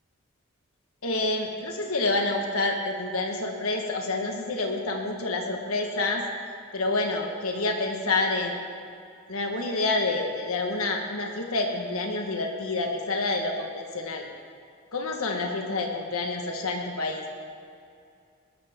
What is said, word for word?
Eh, no sé si le van a gustar eh, dar sorpresa, o sea, no sé si le gustan mucho las sorpresas, pero bueno, quería pensar en, en alguna idea de, de alguna una fiesta de cumpleaños divertida que salga de lo convencional. ¿Cómo son las fiestas de cumpleaños allá en tu país?